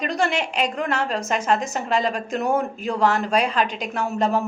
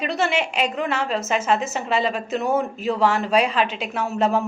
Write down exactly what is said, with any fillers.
ખેડૂત અને એગ્રોના વ્યવસાય સાથે સંકળાયેલા વ્યક્તિનું યુવાન વય હાર્ટ એટેકના હુમલામાં